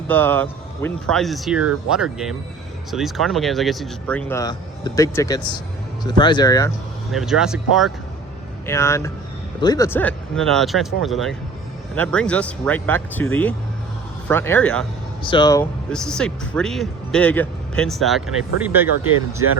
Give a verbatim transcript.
The win prizes here water game. So these carnival games, I guess you just bring the, the big tickets to the prize area. They have a Jurassic Park, and I believe that's it. And then uh, Transformers, I think. And that brings us right back to the front area. So this is a pretty big pin stack and a pretty big arcade in general.